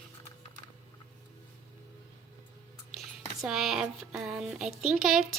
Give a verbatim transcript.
So I have, um, I think I have